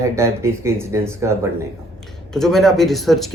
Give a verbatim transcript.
Diabetes के incidence का बढ़ने का। तो जो मैंने अभी रिसर्च